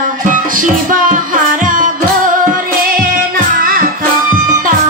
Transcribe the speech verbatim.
Shiva